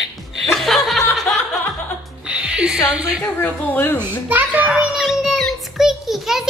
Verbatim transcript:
He sounds like a real balloon. That's why we named him Squeaky, because